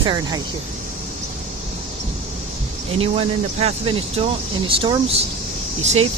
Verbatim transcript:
Fahrenheit here. Anyone in the path of any storm, any storms, be safe.